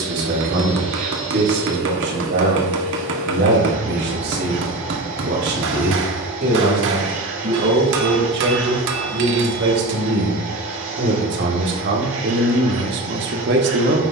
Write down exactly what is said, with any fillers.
Esse oxidado, nada deixa de ser o oxidado, he realized that the old world charger will be replaced in the new, and that the time has come when the new host must replace the old.